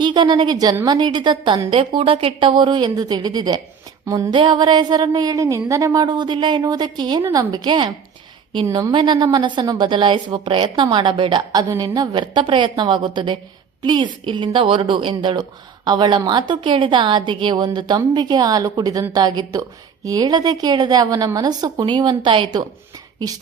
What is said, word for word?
ಈಗ ನನಗೆ ಜನ್ಮ ನೀಡಿದ ತಂದೆ ಕೂಡ ಕೆಟ್ಟವರು ಎಂದು ತಿಳಿದಿದೆ. ಮುಂದೆ ಅವರ ಹೆಸರನ್ನು ಹೇಳಿ ನಿಂದನೆ ಮಾಡುವುದಿಲ್ಲ ಎನ್ನುವುದಕ್ಕೆ ಏನು ನಂಬಿಕೆ? ಇನ್ನೊಮ್ಮೆ ನನ್ನ ಮನಸ್ಸನ್ನು ಬದಲಾಯಿಸುವ ಪ್ರಯತ್ನ ಮಾಡಬೇಡ, ಅದು ನಿನ್ನ ವ್ಯರ್ಥ ಪ್ರಯತ್ನವಾಗುತ್ತದೆ. ಪ್ಲೀಸ್ ಇಲ್ಲಿಂದ ಹೊರಡು ಎಂದಳು. ಅವಳ ಮಾತು ಕೇಳಿದ ಆದಿಗೆ ಒಂದು ತಂಬಿಗೆ ಹಾಲು ಕುಡಿದಂತಾಗಿತ್ತು. ಹೇಳದೆ ಕೇಳದೆ ಅವನ ಮನಸ್ಸು ಕುಣಿಯುವಂತಾಯಿತು.